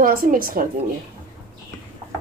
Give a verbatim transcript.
तरह से मिक्स कर देंगे।